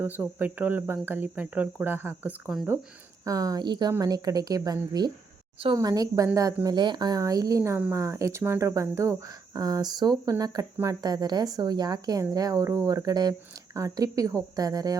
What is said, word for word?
So petrol ಬಂಕಲ್ಲಿ petrol ಕೂಡ ಹಾಕಿಸ್ಕೊಂಡು ಈಗ ಮನೆ ಕಡೆಗೆ ಬಂದ್ವಿ. ಸೊ ಮನೆಗೆ ಬಂದಾದಮೇಲೆ ಇಲ್ಲಿ ನಮ್ಮ ಯಜಮಾನ್ರು ಬಂದು ಸೋಪನ್ನು ಕಟ್ ಮಾಡ್ತಾ ಇದ್ದಾರೆ. ಸೊ ಯಾಕೆ ಅಂದರೆ ಅವರು ಹೊರಗಡೆ ಟ್ರಿಪ್ಪಿಗೆ ಹೋಗ್ತಾ ಇದ್ದಾರೆ.